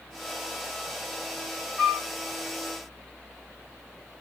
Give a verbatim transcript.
(no speech)